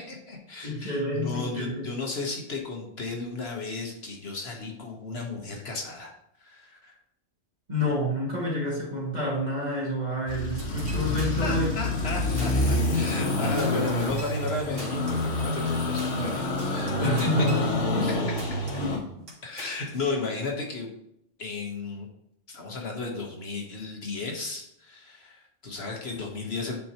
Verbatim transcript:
Y que No, yo, yo no sé si te conté de una vez que yo salí con una mujer casada. no, nunca me llegaste a contar nada de eso. A ver, escucho dentro de... Ah, pero mejor también ahora de Medellín, porque acuérdate que yo soy nueva. No, imagínate que en, estamos hablando del dos mil diez. Tú sabes que en dos mil diez el